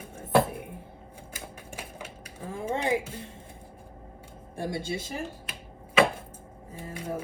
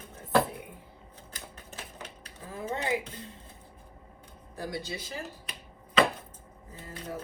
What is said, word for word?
Let's see. All right. The Magician and the